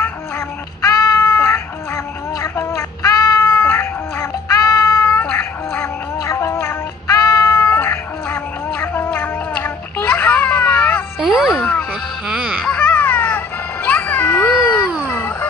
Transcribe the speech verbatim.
Ooh.